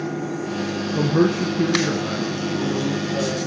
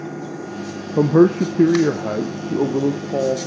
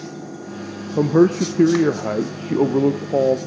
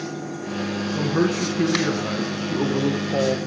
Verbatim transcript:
From her superior height she overlooked Paul's